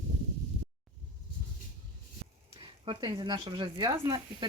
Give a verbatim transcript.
Гортензія наша вже зв'язана і